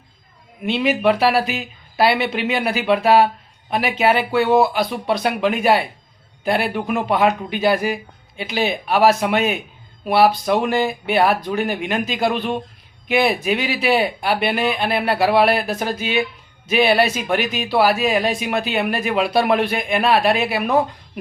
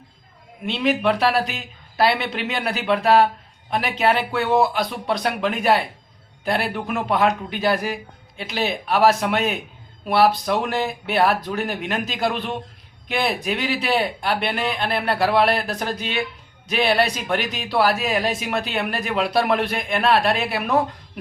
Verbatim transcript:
નિયમિત ભરતા નથી, ટાઈમે પ્રીમિયર નથી ભરતા અને ક્યારેક કોઈ એવો અશુભ પ્રસંગ બની જાય ત્યારે દુઃખનો પહાડ તૂટી જાય છે। એટલે આવા સમયે હું આપ સૌને બે હાથ જોડીને વિનંતી કરું છું કે જેવી રીતે આ બેને અને એમના ઘરવાળે દશરથજીએ જે એલઆઈસી ભરી હતી, તો આજે એલઆઈસીમાંથી એમને જે વળતર મળ્યું છે એના આધારે એક એમનો